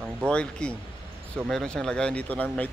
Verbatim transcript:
Ang Broil King. So meron siyang lagayan dito ng may